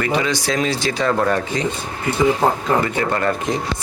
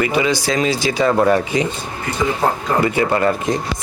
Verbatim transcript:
ভিতরে সেমিস যেটা বলে আর কি, ভিতরে পাটটা ভিতরে পাট আর কি।